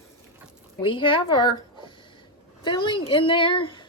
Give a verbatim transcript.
we have our filling in there.